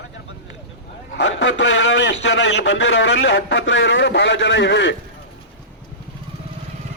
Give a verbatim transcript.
ಹಕ್ಕುಪತ್ರ ಇರೋರು ಎಷ್ಟು ಜನ ಇಲ್ಲಿ ಬಂದಿರೋರಲ್ಲಿ ಹಕ್ಕುಪತ್ರ ಇರೋರು ಬಹಳ ಜನ ಇವೆ.